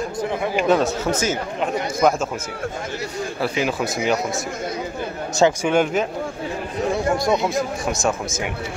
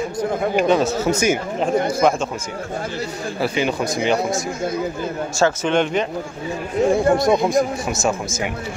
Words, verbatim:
لا بس خمسين واحد وخمسين ألفين وخمسمية وخمسين. ساكت ولا البيع؟ خمسة وخمسين خمسة وخمسين.